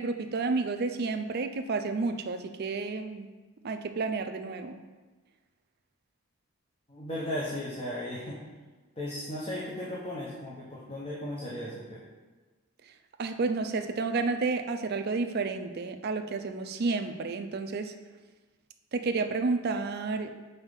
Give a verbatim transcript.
El grupito de amigos de siempre que fue hace mucho, así que hay que planear de nuevo. ¿Verdad? Sí, o sea, eh, pues no sé, ¿tú qué propones? Como que por dónde comenzarías, ¿o qué? Ay, pues no sé, es que tengo ganas de hacer algo diferente a lo que hacemos siempre. Entonces, te quería preguntar.